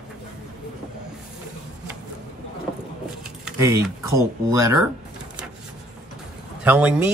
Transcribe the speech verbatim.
a Colt letter telling me